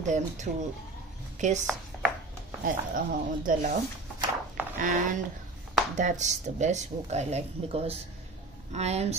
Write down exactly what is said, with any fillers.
them to kiss uh, the love. And that's the best book I like, because I am